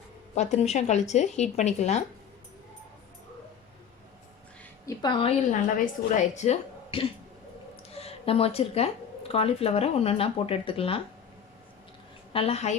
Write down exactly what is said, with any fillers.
பத்து நிமிஷம் கழித்து ஹீட் பண்ணிக்கலாம். இப்போ ஆயில் நல்லாவே சூடாயிடுச்சு. நம்ம வச்சுருக்க காலிஃப்ளவரை ஒன்று ஒன்றா போட்டு எடுத்துக்கலாம். நல்லா ஹை